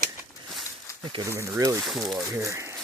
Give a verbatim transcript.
I think it would have been really cool out here.